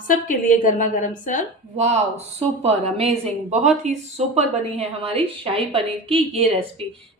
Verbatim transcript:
सबके लिए गर्मा गर्म सर्व। वाओ, सुपर अमेजिंग, बहुत ही सुपर बनी है हमारी शाही पनीर की ये रेसिपी।